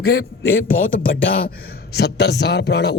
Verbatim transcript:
ਕਿ ਇਹ ਬਹੁਤ ਵੱਡਾ ਸੱਤਰ ਸਾਲ ਪੁਰਾਣਾ